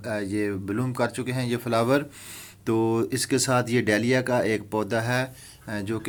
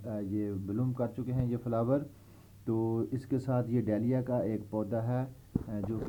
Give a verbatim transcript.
ये ब्लूम कर चुके हैं ये फ्लावर। तो इसके साथ ये डालिया का एक पौधा है जो